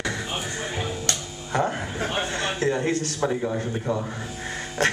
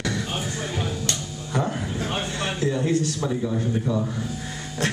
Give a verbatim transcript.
Huh? Yeah, he's a smelly guy from the car.